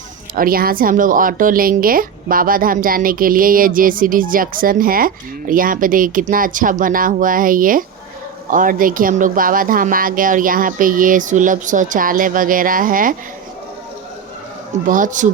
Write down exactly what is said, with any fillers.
और यहाँ से हम लोग ऑटो लेंगे बाबा धाम जाने के लिए। ये जे सीरीज जंक्शन है। यहाँ पे देखिए कितना अच्छा बना हुआ है ये। और देखिए हम लोग बाबा धाम आ गए और यहाँ पे ये सुलभ शौचालय वगैरह है। बहुत